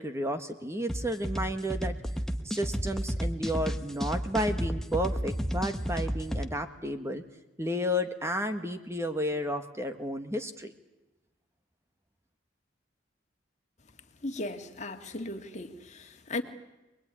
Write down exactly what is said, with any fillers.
curiosity. It's a reminder that systems endure not by being perfect, but by being adaptable, layered, and deeply aware of their own history. Yes, absolutely. And